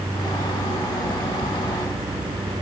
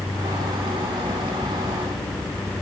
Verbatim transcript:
(no speech)